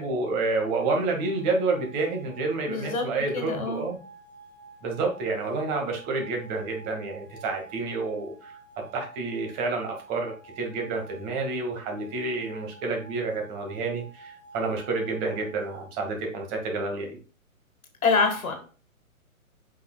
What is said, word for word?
و و واملى بيه الجدول بتاعي من غير ما يبقى بيحصل بالضبط أي كده، drop آه. آه، بالضبط، يعني والله أنا باشكرِك جدًا، جدًا، يعني أنتِ ساعدتيني وفتّحتِ فعلًا أفكار كتير جدًا في دماغي، وحلّيتِ لي مشكلة كبيرة كانت مواجهاني، فأنا باشكرِك جدًا، جدًا على مساعدتِك ونصيحتِك الغالية دي. العفو.